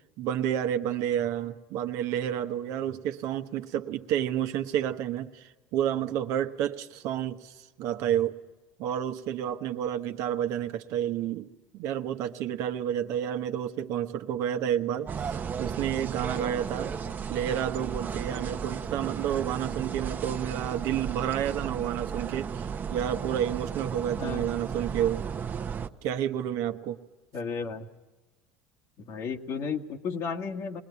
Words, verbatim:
बंदे यार, बंदे यार, बाद में लहरा दो यार, उसके सॉन्ग्स मिक्सअप इतने इमोशन से गाता है ना, पूरा मतलब हर टच सॉन्ग्स गाता है वो। और उसके जो आपने बोला गिटार बजाने का स्टाइल, यार बहुत अच्छी गिटार भी बजाता है यार। मैं तो उसके कॉन्सर्ट को गया था एक बार, उसने एक गाना गाया था लहरा दो बोल के यार, मेरे को इतना मतलब वो गाना सुन के मेरे को मेरा दिल भर आया था ना वो गाना सुन के, यार पूरा इमोशनल हो गया था मैं गाना सुन के वो, क्या ही बोलूँ मैं आपको। अरे भाई, भाई क्यों नहीं, कुछ गाने हैं भाई